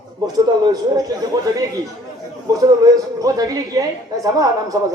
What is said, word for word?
বস্তুটা লৈছো কিন্তু বৰ জগিলে কি বস্তুটো লৈ আছো বৰ জগিলে কি এই চাবা নাম চাবা